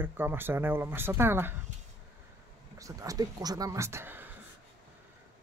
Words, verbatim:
Virkkaamassa ja neulomassa täällä. Se taas pikkusen tämmöstä